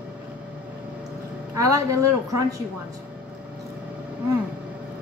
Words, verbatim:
I like the little crunchy ones. Mmm.